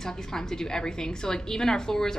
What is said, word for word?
Kentucky's Climb to do everything. So like even our floors